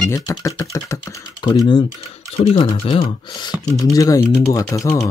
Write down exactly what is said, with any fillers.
이게 딱딱딱딱딱 거리는 소리가 나서요. 좀 문제가 있는 것 같아서